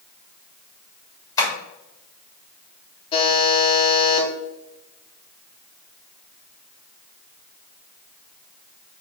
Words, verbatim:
(no speech)